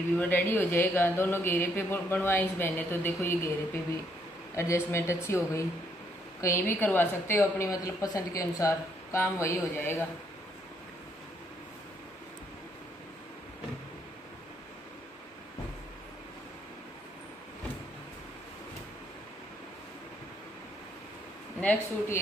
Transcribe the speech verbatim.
वो रेडी हो जाएगा। दोनों घेरे पे बनवाए इस बहन ने, तो देखो ये घेरे पे भी एडजस्टमेंट अच्छी हो गई। कहीं भी करवा सकते हो अपनी मतलब पसंद के अनुसार, काम वही हो जाएगा। नेक्स्ट सूट ये